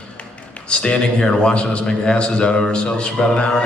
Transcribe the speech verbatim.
standing here and watching us make asses out of ourselves for about an hour.